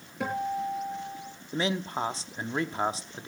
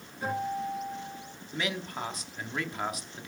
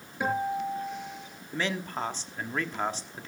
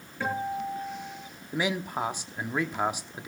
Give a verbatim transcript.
The men passed and repassed the